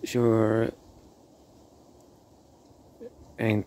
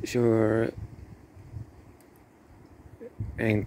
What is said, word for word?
your and